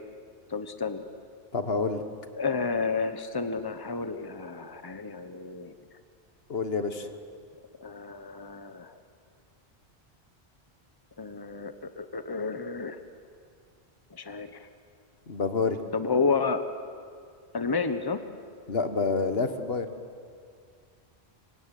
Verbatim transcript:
طب استنى. طب هقول لك. آه استنى انا هحاول آه، يعني. قول لي يا باشا. آه آه آه مش عارف. بافاري. طب هو ألماني صح؟ لا، ب- لا في بايرن.